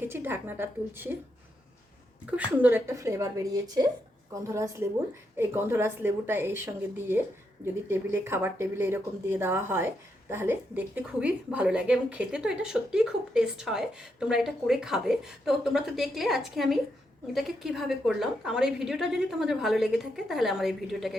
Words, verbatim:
কেচি ঢাকনাটা তুলছি। খুব সুন্দর একটা ফ্লেভার বেরিয়েছে গন্ধরাজ লেবুর। এই গন্ধরাজ লেবুটা এর সঙ্গে দিয়ে যদি টেবিলে খাবার টেবিলে এরকম দিয়ে দেওয়া হয় তাহলে দেখতে খুবই ভালো লাগে এবং খেতে তো এটা সত্যিই খুব টেস্ট হয়। তোমরা এটা করে খাবে। তো তোমরা তো দেখলে আজকে আমি এটাকে কিভাবে করলাম। আমার এই ভিডিওটা যদি তোমাদের ভালো লেগে থাকে তাহলে আমার এই ভিডিওটাকে